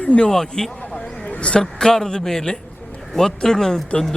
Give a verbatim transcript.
ಸಾಮಾನ್ಯವಾಗಿ ಸರ್ಕಾರದ ಮೇಲೆ ಒತ್ತಡಗಳನ್ನು ತಂದು